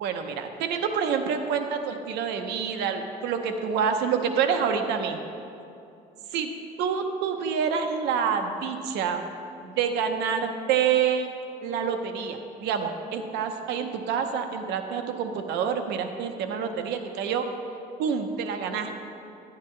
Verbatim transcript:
Bueno, mira, teniendo por ejemplo en cuenta tu estilo de vida, lo que tú haces, lo que tú eres ahorita mismo, si tú tuvieras la dicha de ganarte la lotería, digamos, estás ahí en tu casa, entraste a tu computador, miraste el tema de la lotería que cayó, ¡pum!, te la ganaste.